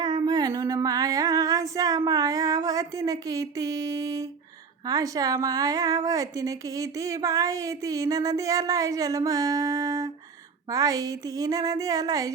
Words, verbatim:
म्हणून माया आशा मायावतीन किती, आशा मायावतीन किती, बाई ती नंद द्यालाय जन्म, बाई ती नंद द्यालाय